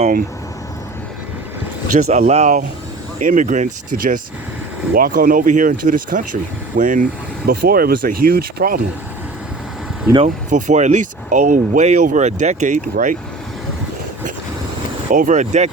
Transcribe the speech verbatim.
um, just allow immigrants to just walk on over here into this country when before it was a huge problem, you know, for, for at least, oh, way over a decade, right? Over a decade.